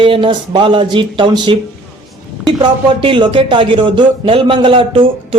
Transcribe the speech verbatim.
N S Balaji township. ಈ property locate ಆಗಿರೋದು Nelamangala to